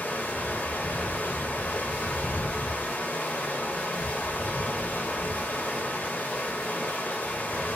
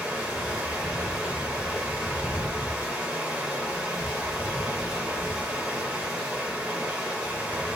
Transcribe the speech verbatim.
(no speech)